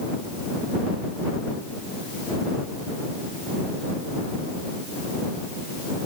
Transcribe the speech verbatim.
(no speech)